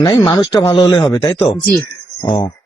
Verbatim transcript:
নাই, মানুষটা ভালো হলে হবে, তাই তো? জি। ও